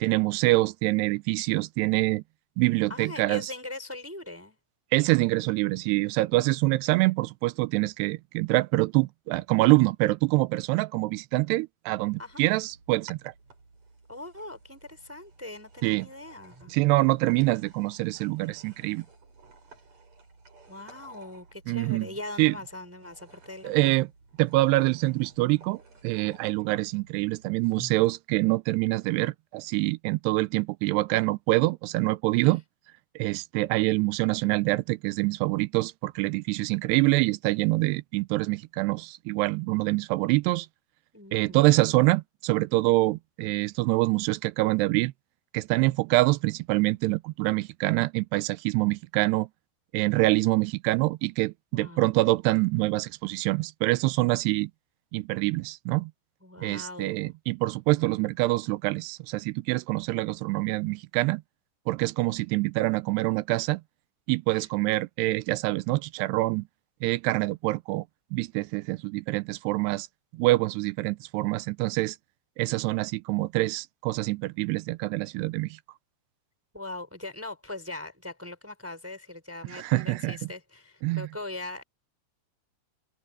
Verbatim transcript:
tiene museos, tiene edificios, tiene Ah, y es de bibliotecas. ingreso libre. Ese es de ingreso libre, sí. O sea, tú haces un examen, por supuesto tienes que, que entrar, pero tú, ah, como alumno, pero tú como persona, como visitante, a donde Ajá. quieras, puedes entrar. Oh, qué interesante, no tenía ni Sí, idea. sí, no, no terminas de conocer ese lugar, es increíble. Wow, qué Ujú. chévere. ¿Y a dónde Sí, más? ¿A dónde más? Aparte del Louvre. eh, te puedo hablar del centro histórico. Eh, hay lugares increíbles, también museos que no terminas de ver. Así en todo el tiempo que llevo acá no puedo, o sea, no he podido. Este, hay el Museo Nacional de Arte, que es de mis favoritos porque el edificio es increíble y está lleno de pintores mexicanos, igual uno de mis favoritos. Eh, toda esa Mm, zona, sobre todo eh, estos nuevos museos que acaban de abrir, que están enfocados principalmente en la cultura mexicana, en paisajismo mexicano, en realismo mexicano y que de pronto wow, adoptan nuevas exposiciones. Pero estos son así imperdibles, ¿no? wow. Este, y por supuesto los mercados locales. O sea, si tú quieres conocer la gastronomía mexicana, porque es como si te invitaran a comer a una casa y puedes comer, eh, ya sabes, ¿no? Chicharrón, eh, carne de puerco, bisteces en sus diferentes formas, huevo en sus diferentes formas. Entonces, esas son así como tres cosas imperdibles de acá de la Ciudad de México. Wow, ya, no, pues ya, ya con lo que me acabas de decir, ya me convenciste. Creo que voy a